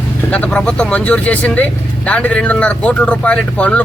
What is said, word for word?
గత ప్రభుత్వం మంజూరు చేసింది. దానికి రెండున్నర కోట్ల రూపాయలు ఇటు పనులు